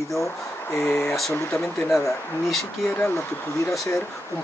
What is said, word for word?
No, eh, absolutamente nada, ni siquiera lo que pudiera ser un